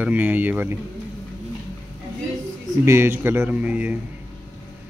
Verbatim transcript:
colour में है ये वाली, बेज कलर में ये